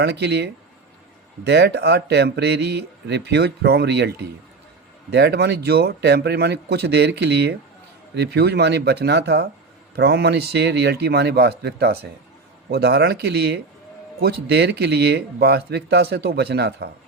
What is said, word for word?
उदाहरण के लिए that are temporary refuse from reality. That मानी जो, टेम्परेरी मानी कुछ देर के लिए, रिफ्यूज मानी बचना था, फ्रॉम मानी से, रियलिटी मानी वास्तविकता से। उदाहरण के लिए कुछ देर के लिए वास्तविकता से तो बचना था।